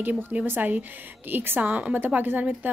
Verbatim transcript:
कि मुख्तलिफ वसाइल की इकसाम, मतलब पाकिस्तान में